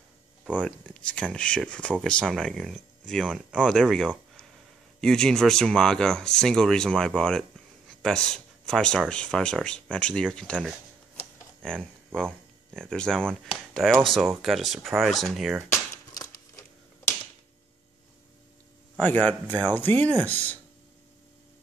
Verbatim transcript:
but it's kind of shit for focus, so I'm not even viewing. Oh, there we go. Eugene versus Umaga. Single reason why I bought it. Best. Five stars. Five stars. Match of the year contender. And, well, yeah, there's that one. I also got a surprise in here. I got Val Venus.